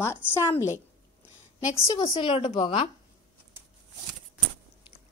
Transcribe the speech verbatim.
sampling. Next question.